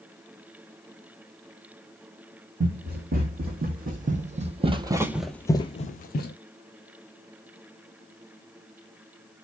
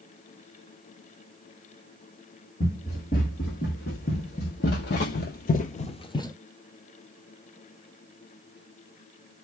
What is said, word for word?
(no speech)